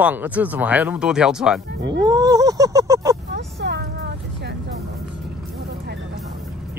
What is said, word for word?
棒！这怎么还有那么多条船？哦，好爽哦！就喜欢这种东西，以后都开得好。